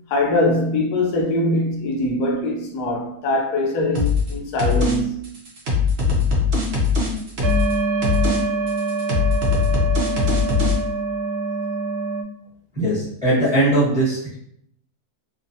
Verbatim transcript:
Hurdles. People assume it's easy, but it's not. That pressure is in silence. Yes, at the end of this